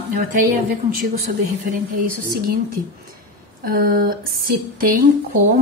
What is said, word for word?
eu até ia ver contigo sobre referente a isso o seguinte, uh, se tem como